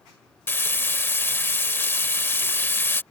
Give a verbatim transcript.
(no speech)